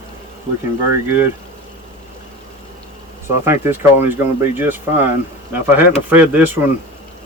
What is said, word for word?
looking very good. So I think this colony is going to be just fine. Now if I hadn't fed this one